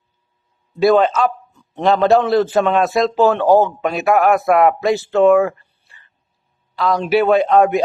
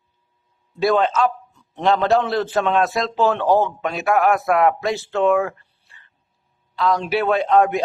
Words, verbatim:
Diway app nga ma-download sa mga cellphone o pangitaas sa Play Store ang D Y R B